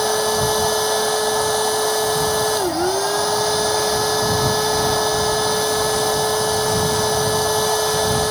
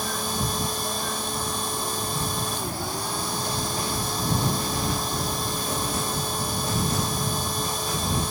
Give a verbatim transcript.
(no speech)